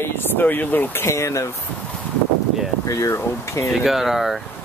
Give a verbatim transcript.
You just throw your little can of, yeah, or your old can. We got our